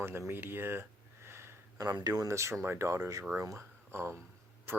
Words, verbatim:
in the media, and I'm doing this from my daughter's room. Um, for